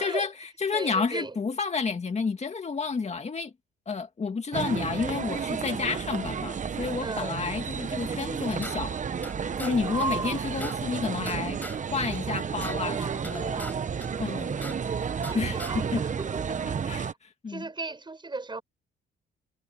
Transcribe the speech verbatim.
就是说就是说你要是对对对。不放在脸前面，你真的就忘记了。因为，呃，我不知道你啊，因为我是在家上班嘛，所以我本嗯。来就是这个圈子就很小。就是你如果每天去公司，你可能还换一下包啊什么的。嗯。就是嗯。可以出去的时候